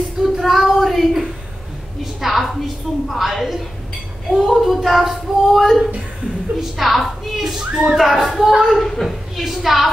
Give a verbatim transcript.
Bist du traurig? Ich darf nicht zum Ball. Oh, du darfst wohl. Ich darf nicht. Du darfst wohl. Ich darf